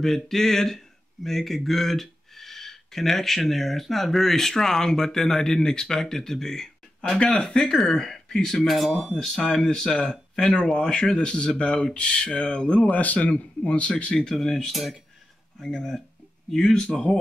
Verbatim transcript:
It did make a good connection there. It's not very strong, but then I didn't expect it to be. I've got a thicker piece of metal this time, this uh, fender washer. This is about uh, a little less than one sixteenth of an inch thick. I'm going to use the hole